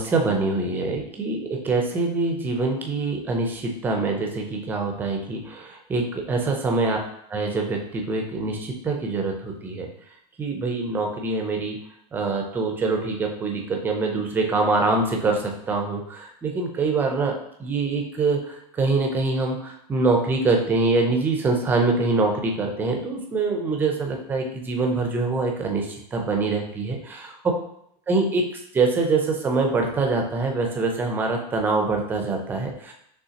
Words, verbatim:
समस्या बनी हुई है कि कैसे भी जीवन की अनिश्चितता में जैसे कि क्या होता है कि एक ऐसा समय आता है जब व्यक्ति को एक निश्चितता की ज़रूरत होती है कि भई नौकरी है मेरी अ, तो चलो ठीक है अब कोई दिक्कत नहीं अब मैं दूसरे काम आराम से कर सकता हूँ। लेकिन कई बार ना ये एक कहीं न कहीं हम नौकरी करते हैं या निजी संस्थान में कहीं नौकरी करते हैं तो उसमें मुझे ऐसा लगता है कि जीवन भर जो है वो एक अनिश्चितता बनी रहती है। और कहीं एक जैसे-जैसे समय बढ़ता जाता है, वैसे-वैसे हमारा तनाव बढ़ता जाता है।